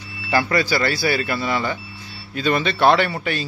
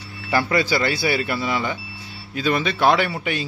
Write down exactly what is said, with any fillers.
Temperature rice ஆகிருக்கு. அதனால் இது வந்து காடை முட்டை